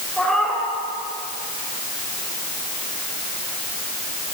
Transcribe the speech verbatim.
(no speech)